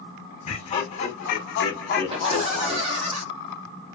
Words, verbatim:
(no speech)